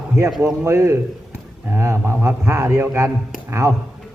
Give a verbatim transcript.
เทียบวงมือมาพักท่าเดียวกันเอา